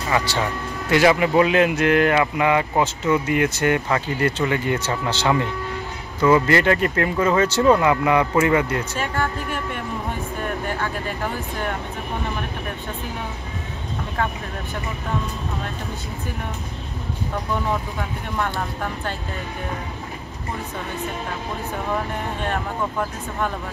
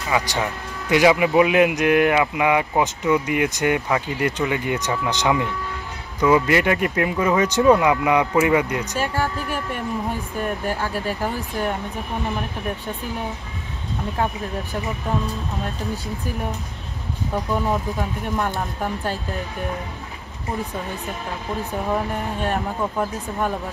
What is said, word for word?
আচ্ছা, তো এই যে আপনি বললেন যে আপনার কষ্ট দিয়েছে, ফাঁকি দিয়ে চলে গিয়েছে আপনার স্বামী, তো বিয়েটা কি প্রেম করে হয়েছিল না আপনার পরিবার দিয়েছে? দেখা থেকে প্রেম হয়েছে, আগে দেখা হয়েছে। আমি যখন আমার একটা ব্যবসা ছিল, আমি কাপড়ের ব্যবসা করতাম, আমার একটা মেশিন ছিল, তখন ওর দোকান থেকে মাল আনতাম, চাইতে চাইতে পরিচয় হয়েছে একটা। পরিচয় হওয়ানে হ্যাঁ আমাকে অফার দিয়েছে ভালোবাসা।